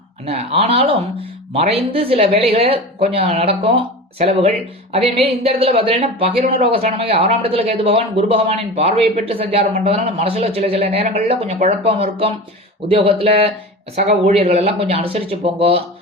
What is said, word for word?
என்ன ஆனாலும் மறைந்து சில வேலைகளை கொஞ்சம் நடக்கும் செலவுகள். அதேமாரி இந்த இடத்துல பார்த்தீங்கன்னா பகிர்வுண ரோகஸ்தானமாக ஆறாம் இடத்துல கேது பகவான் குரு பகவானின் பார்வையை பெற்று சஞ்சாரம் பண்ணுறதுனால மனசுல சில சில நேரங்களில் கொஞ்சம் குழப்பம் இருக்கும். உத்தியோகத்தில் சக ஊழியர்கள் எல்லாம் கொஞ்சம் அனுசரித்து போங்க.